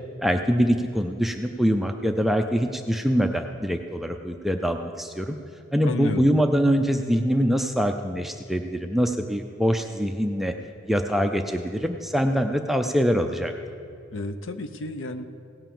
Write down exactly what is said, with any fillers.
belki bir iki konu düşünüp uyumak ya da belki hiç düşünmeden direkt olarak uykuya dalmak istiyorum. Hani, bu Anlıyorum. uyumadan önce zihnimi nasıl sakinleştirebilirim? Nasıl bir boş zihinle yatağa geçebilirim? Senden de tavsiyeler alacaktım. Eee, tabii ki, yani